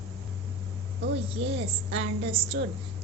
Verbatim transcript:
Oh, yes, I understood.